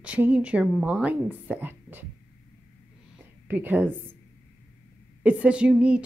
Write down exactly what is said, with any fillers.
change your mindset, because it says you need